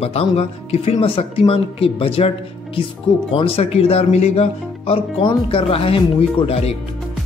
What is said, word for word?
बताऊंगा कि फिल्म शक्तिमान के बजट, किसको कौन सा किरदार मिलेगा और कौन कर रहा है मूवी को डायरेक्ट।